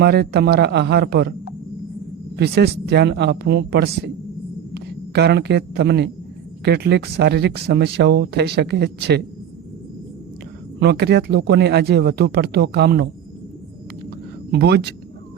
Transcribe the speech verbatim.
તમારે તમારા આહાર પર વિશેષ ધ્યાન આપવું પડશે, કારણ કે તમને કેટલીક શારીરિક સમસ્યાઓ થઈ શકે છે. નોકરિયાત લોકોને આજે વધુ પડતો કામનો બોજ